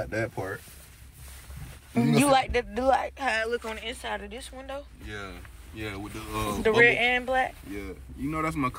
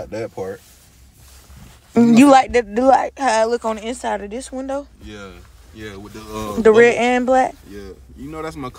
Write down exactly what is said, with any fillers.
That part. You, you like the, the like how I look on the inside of this window? Yeah, yeah, with the uh, the red and black. Yeah, you know that's my